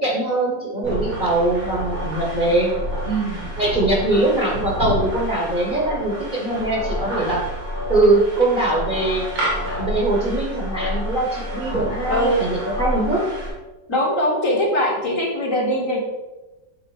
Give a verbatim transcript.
Tiện hơn, chị có thể đi tàu vào ngày Chủ nhật về. Ừm. Ngày Chủ nhật thì lúc nào cũng có tàu từ Côn Đảo về hết á, thì tiết kiệm hơn nha. Chị có thể là từ Côn Đảo về về Hồ Chí Minh chẳng hạn, thế là chị đi được hai trải nghiệm được hai hình thức. Đúng, đúng, chị thích vậy, chị thích bây giờ đi thì